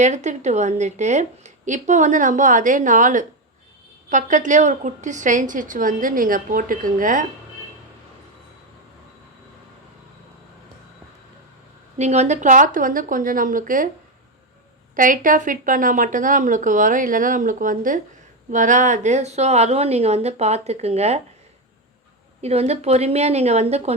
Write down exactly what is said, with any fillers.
எடுத்துக்கிட்டு வந்துட்டு இப்போ வந்து நம்ம அதே நாலு பக்கத்துலேயே ஒரு குட்டி ஸ்ட்ரெயின் ஸ்டிச் வந்து நீங்கள் போட்டுக்குங்க. நீங்கள் வந்து கிளாத் வந்து கொஞ்சம் நம்மளுக்கு டைட்டாக ஃபிட் பண்ணால் மட்டும்தான் நம்மளுக்கு வரும், இல்லைன்னா நம்மளுக்கு வந்து வராது. ஸோ அதுவும் நீங்கள் வந்து பார்த்துக்குங்க. இது வந்து பொறுமையாக நீங்கள் வந்து